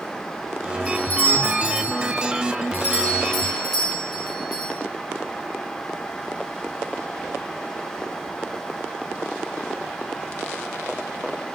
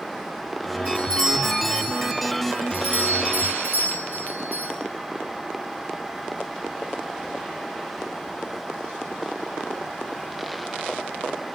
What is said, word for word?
(no speech)